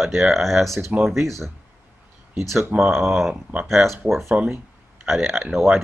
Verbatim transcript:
there I had a six month visa. He took my um my passport from me. I didn't I, no idea.